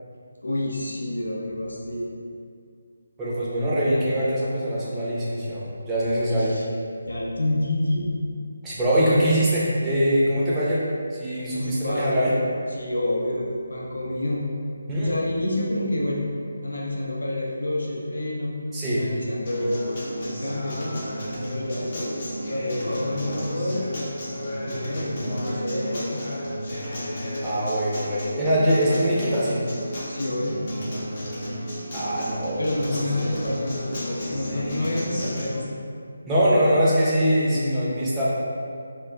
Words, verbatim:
Uy, sí, dale, bro, sí. Pero pues bueno, re bien que vayas a empezar a hacer la licencia, bro. Ya es necesario. Sí, bro, ¿y qué qué hiciste? Eh, ¿cómo te fue ayer? ¿Sí supiste manejarla bien? Bacano, sí, obvio, banco mío. O sea, Mm, al inicio como que, bueno, analizando cuál era el clutch, el freno, sí. analizando el cambio, pero ya después sabiendo que cuando iba todo, empecé como a acelerar. Ah, bueno, re bien. ¿Esa, esa tiene quita? Sí. Sí, obvio. Ah, no. Pero no, no te pasa a ti, no, no, no habías visto. No, no, no, es que sí, sí, no hay pista.